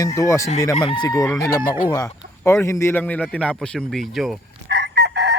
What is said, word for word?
Yung tuwas hindi naman siguro nila makuha or hindi lang nila tinapos yung video.